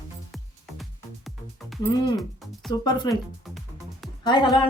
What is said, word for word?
Super friends. Hi hello